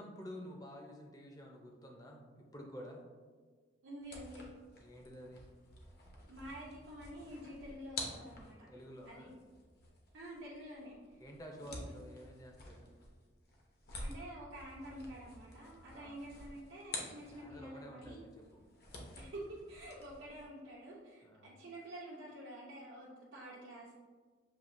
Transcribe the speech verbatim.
అప్పుడు నువ్వు బాగా చూసిన టీవీ షో అని గుర్తుందా ఇప్పుడు కూడా? ఏంటిది అది? తెలుగులో? తెలుగులోనే. ఏంటి ఆ షో? అసలు ఏం చేస్తాడు అంటే ఒక యాంకర్ ఉంటాడు అనమాట. అలా ఏం చేస్తాడంటే ఒకడే ఉంటాడు చెప్పు ఒకడే ఉంటాడు. చిన్నపిల్లలు ఉంటారు చూడ, అంటే థర్డ్ క్లాస్